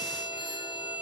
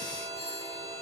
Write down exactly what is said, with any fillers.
(no speech)